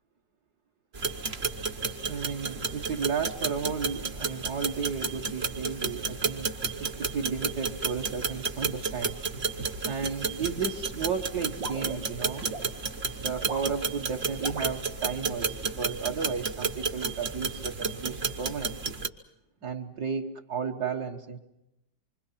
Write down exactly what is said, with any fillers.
I mean, if it lasts for a whole, I mean, all day, it would be crazy. I think it should be limited for a certain point of time. And if this works like games, you know, the power ups would definitely have timers because otherwise, some people would abuse the conclusion permanently and break all balance in